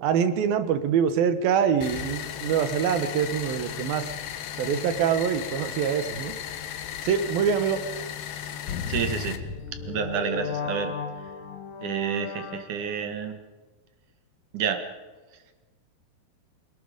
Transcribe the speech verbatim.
Argentina porque vivo cerca y Nueva Zelanda, que es uno de los que más se ha destacado y conocía eso, ¿no? Sí, muy bien, amigo. Sí, sí, sí. Dale, gracias. A ver. Eh, jejeje. Ya.